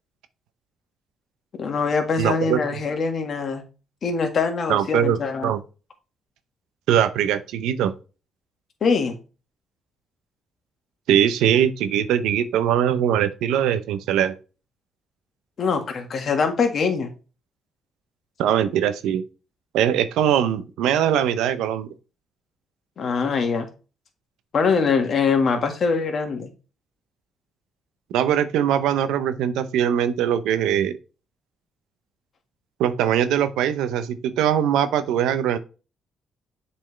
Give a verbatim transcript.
Yo no había No, pensado ni en pero, Argelia ni nada. Y no estaba en las no, opciones, pero, la verdad. no. Sudáfrica es chiquito. Sí, Sí, sí, chiquito, chiquito, más o menos como el estilo de Sincelejo. no creo que sea tan pequeño. No, mentira, sí. Es, es como menos de la mitad de Colombia. Ah, ya. Bueno, en el, en el mapa se ve grande. No, pero es que el mapa no representa fielmente lo que es eh, los tamaños de los países. O sea, si tú te vas a un mapa, tú ves a Groenlandia